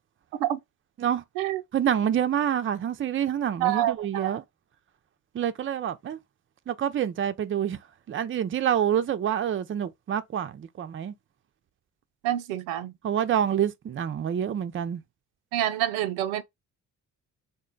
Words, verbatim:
เนาะ คือหนังมันเยอะมากอะค่ะ ทั้งซีรีส์ทั้งหนังใชม่ ีให้ดูเยอะ ๆ เลย ก็เลยแบบ เอ๊ะ เราก็เปลี่ยนใจไปดู อันอื่นที่เรารู้สึกว่า เออ สนุกมากกว่าดีกว่าไหม? นั่นสิคะ เพราะว่าดองลิสต์หนังไว้เยอะเหมือนกัน ไม่งั้นอันอื่นก็ไม่